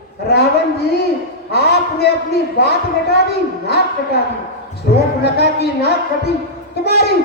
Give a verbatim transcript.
रावण जी, आपने अपनी बात बता दी, नाक कटा दी। शूर्पणखा की नाक कटी, तुम्हारी